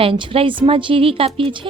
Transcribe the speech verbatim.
French ફ્રાઈઝમાં ચીરી કાપીએ છીએ